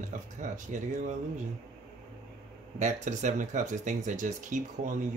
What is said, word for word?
of Cups. You gotta go to illusion. Back to the Seven of Cups. There's things that just keep calling you